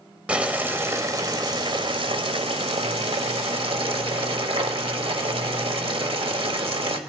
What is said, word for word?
(no speech)